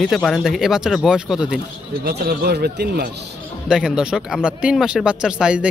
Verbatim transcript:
নিতে পারেন। দেখেন এই বাচ্চাটার বয়স কত দিন? এই বাচ্চাটার বয়স তিন মাস। দেখেন দর্শক, আমরা তিন মাসের বাচ্চার সাইজ